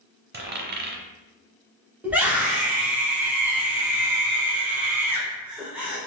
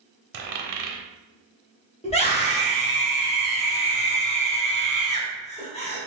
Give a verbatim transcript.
(no speech)